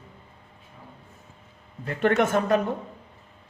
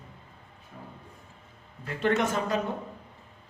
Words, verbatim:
ভেক্টরিক্যাল সাম টানবো